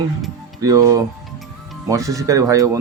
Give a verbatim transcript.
প্রিয় মৎস্য শিকারী ভাই ও